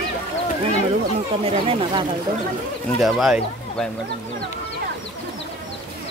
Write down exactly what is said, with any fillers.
Mana malu mau kameramen apa kalau? Enggak baik, baik macam ni.